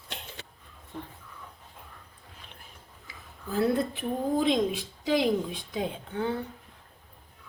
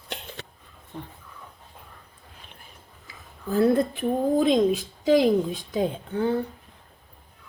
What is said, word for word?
ಒಂದು ಚೂರು ಹಿಂಗೆ ಇಷ್ಟೇ ಹಿಂಗೆ ಇಷ್ಟೇ ಹಾಂ